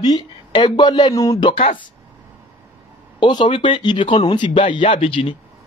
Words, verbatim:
bí ẹ gbọ́ lẹ́nu Dorcas ó sọ wípé ibì kan lòun ti gba ìyá àbèjì ni